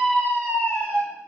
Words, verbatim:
(no speech)